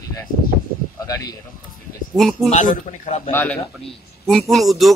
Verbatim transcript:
अगाडि हेरौँ कसरी कुन कुन मालहरु पनि खराब भएको छ कुन कुन उद्योग